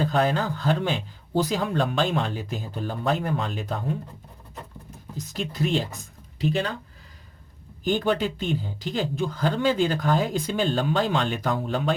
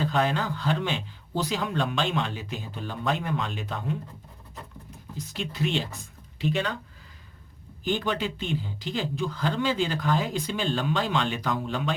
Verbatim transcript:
लिखा है ना हर में, उसे हम लंबाई मान लेते हैं। तो लंबाई में मान लेता हूं इसकी थ्री एक्स, ठीक है ना, एक बटे तीन है, ठीक है। जो हर में दे रखा है इसे मैं लंबाई मान लेता हूं, लंबाई